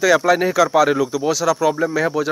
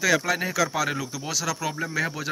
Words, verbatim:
तक अप्लाई नहीं कर पा रहे लोग, तो बहुत सारा प्रॉब्लम में है, बहुत